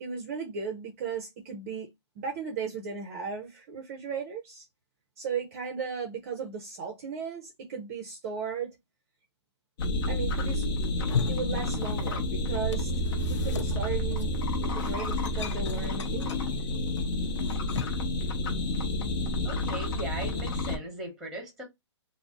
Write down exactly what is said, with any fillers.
it was really good because it could be back in the days we didn't have refrigerators, so it kind of, because of the saltiness, it could be stored. I mean, it could be, it would last longer because we couldn't store it in refrigerators because they weren't in. Okay, yeah, it makes sense. They produce the